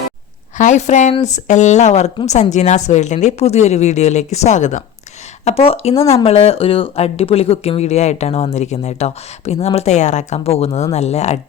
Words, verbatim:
Hi friends, എല്ലാവർക്കും സഞ്ജീനാസ് വേൾഡിൻ്റെ പുതിയൊരു വീഡിയോയിലേക്ക് സ്വാഗതം. അപ്പോൾ ഇന്ന് നമ്മൾ ഒരു അടിപൊളി കുക്കിംഗ് വീഡിയോ ആയിട്ടാണ് വന്നിരിക്കുന്നത് കേട്ടോ. അപ്പോൾ ഇന്ന് നമ്മൾ തയ്യാറാക്കാൻ പോകുന്നത് നല്ല